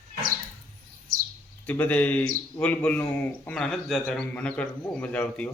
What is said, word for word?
તે બધા વોલીબોલનું હમણાં નથી જતા રમવા, નકર બહુ મજા આવતી હોય.